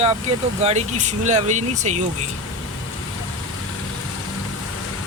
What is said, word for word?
आपके तो गाड़ी की फ्यूल एवरेज नहीं सही होगी।